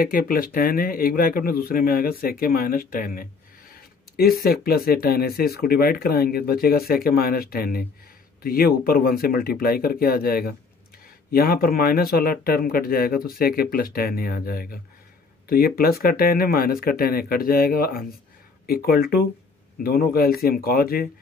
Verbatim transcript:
सेक ए plus ten ए, एक bracket में दूसरे में आएगा सेक ए माइनस टेन ए। इस सेक प्लस ए टेन ए से इसको डिवाइड कराएंगे, बचेगा सेक ए माइनस टेन ए, तो ये ऊपर वन से मल्टीप्लाई करके आ जाएगा। यहाँ पर माइनस वाला टर्म कट जाएगा तो सेक ए प्लस टेन ए आ जाएगा। तो ये प्लस का टेन ए माइनस का टेन ए कट जाएगा, इक्वल टू दोनों का एलसीएम कॉज ए।